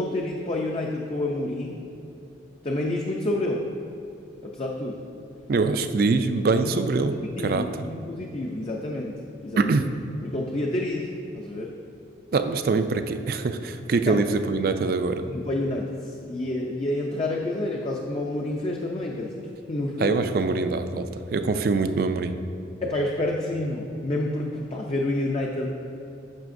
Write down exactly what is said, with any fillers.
Elite para United com o Amorim, também diz muito sobre ele, apesar de tudo. Eu acho que diz bem sobre ele, positivo, caráter. Positivo, exatamente, exatamente. Porque ele podia ter ido, estás a ver? Não, mas também para quê? O que é que ele ia fazer para o United agora? Para o United. Ia, ia enterrar a carreira, quase como o Amorim fez também, quer dizer. No... Ah, eu acho que o Amorim dá a volta. Eu confio muito no Amorim. É pá, eu espero que sim, mesmo porque, pá, ver o United